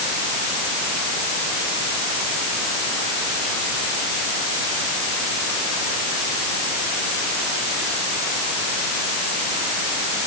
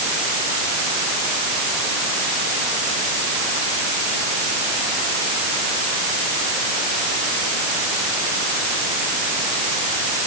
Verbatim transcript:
(no speech)